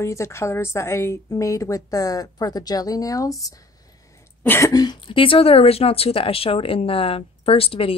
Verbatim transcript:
you the colors that I made with the for the jelly nails. These are the original two that I showed in the first video.